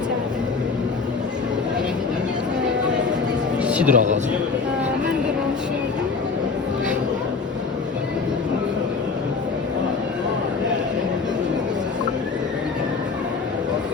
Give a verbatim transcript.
Sidr ağacı. Mən də oluşuyordum.